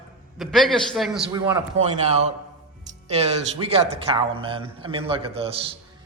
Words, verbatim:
the biggest things we want to point out is we got the column in. I mean, look at this.